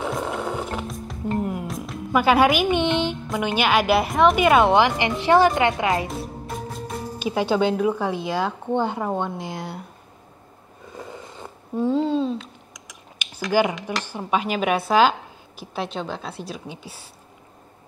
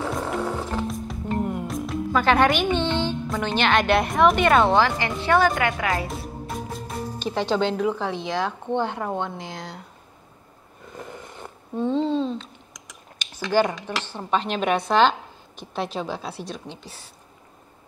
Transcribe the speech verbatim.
Hmm, makan hari ini. Menunya ada healthy rawon and shallot red rice. Kita cobain dulu kali ya kuah rawonnya. Hmm, segar, terus rempahnya berasa. Kita coba kasih jeruk nipis.